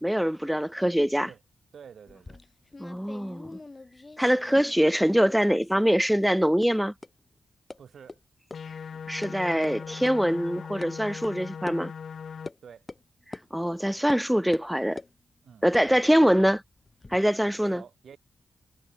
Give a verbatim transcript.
没有人不知道的科学家。对对对对。哦，他的科学成就在哪方面？是在农业吗？不是。是在天文或者算术这块吗？对。哦，在算术这块的。呃，在在天文呢，还是在算术呢？